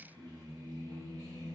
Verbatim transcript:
(no speech)